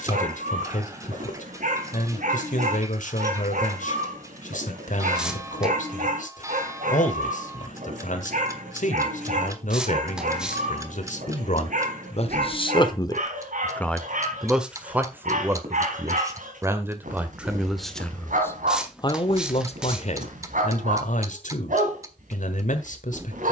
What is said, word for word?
covered from head to foot, and Christian Grey was showing her a bench. She sat down with a corpse against. All this, Master Franz, seems to have no bearing on the springs of Spinbronn. That is certainly, he cried, the most frightful work of the creation, rounded by tremulous shadows. I always lost my head, and my eyes too, in an immense perspective.